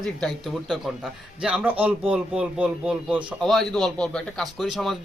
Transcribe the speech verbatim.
সামাজিক দায়িত্ববোধটা কোনটা, যে আমরা অল্প অল্প অল্প অল্প অল্প সবাই যদি অল্প অল্প একটা কাজ করি সমাজ